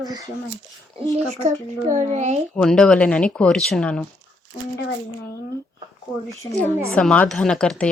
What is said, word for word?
ఉండవలెనని కోరుచున్నాను. సమాధానకర్త